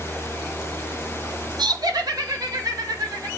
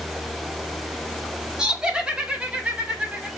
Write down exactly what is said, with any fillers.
(no speech)